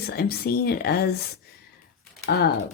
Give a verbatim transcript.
I'm seeing it as uh,